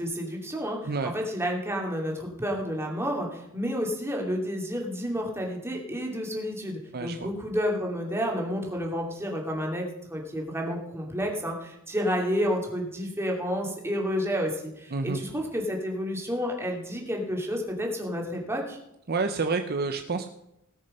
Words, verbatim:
de séduction, hein. En Ouais. fait, il incarne notre peur de la mort, mais aussi le désir d'immortalité et de solitude. Ouais, je Donc vois. beaucoup d'œuvres modernes montrent le vampire comme un être qui est vraiment complexe, hein, tiraillé entre différence et rejet aussi. Mmh Et tu mh. trouves que cette évolution, elle dit quelque chose peut-être sur notre époque? Ouais, c'est vrai que je pense